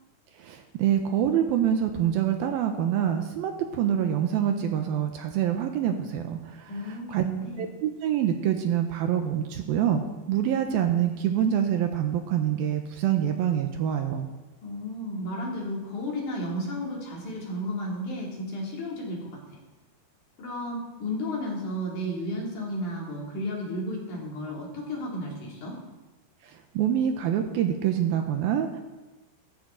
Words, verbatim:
네, 거울을 보면서 동작을 따라하거나 스마트폰으로 영상을 찍어서 자세를 확인해 보세요. 관절에 통증이 느껴지면 바로 멈추고요. 무리하지 않는 기본 자세를 반복하는 게 부상 예방에 좋아요. 말한 대로 거울이나 영상으로 자세를 점검하는 게 진짜 실용적일 것 같아. 그럼 운동하면서 내 유연성이나 뭐 근력이 늘고 있다는 걸 어떻게 확인할 수 있어? 몸이 가볍게 느껴진다거나